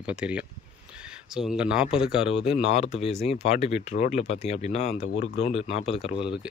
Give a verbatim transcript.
இப்போ தெரியும். ஸோ இங்கே நாற்பதுக்கு அறுபது நார்த் ஃபேஸிங் ஃபார்ட்டி ஃபீட் ரோட்டில் பார்த்திங்க அப்படின்னா அந்த ஒரு கிரவுண்டு நாற்பதுக்கு அறுபது இருக்குது.